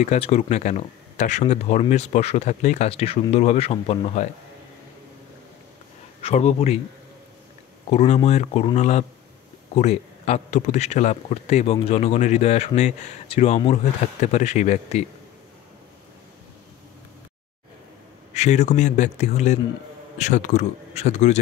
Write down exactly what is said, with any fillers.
যে কাজ করুক না কেন তার সঙ্গে ধর্মের স্পর্শ থাকলেই কাজটি সুন্দরভাবে সম্পন্ন হয়। সর্বোপরি করুণাময়ের করুণা লাভ করে আত্মপ্রতিষ্ঠা লাভ করতে এবং জনগণের হৃদয় আসনে চির অমর হয়ে থাকতে পারে সেই ব্যক্তি। সেই রকমই এক ব্যক্তি হলেন সদ্গুরু। সদ্গুরু